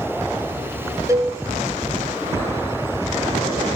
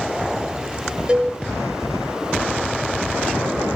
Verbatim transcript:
(no speech)